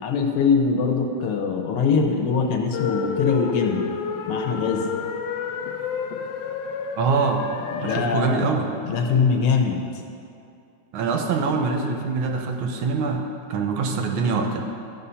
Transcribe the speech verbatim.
عامل فيلم برضو قريب اللي هو كان اسمه كيرة والجن مع احمد عز. اه ده شفته جامد قوي. ده فيلم جامد. انا اصلا اول ما نزل الفيلم ده دخلته السينما كان مكسر الدنيا وقتها.